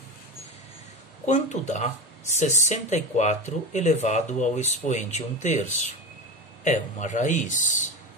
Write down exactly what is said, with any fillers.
Quanto dá sessenta e quatro elevado ao expoente um terço? É uma raiz.